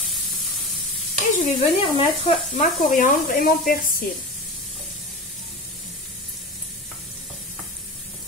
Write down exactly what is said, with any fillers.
Et je vais venir mettre ma coriandre et mon persil.